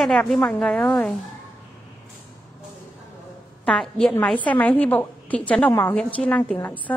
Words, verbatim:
Đẹp đi mọi người ơi. Tại điện máy xe máy Huy Bộ, thị trấn Đồng Mỏ, huyện Chi Lăng, tỉnh Lạng Sơn.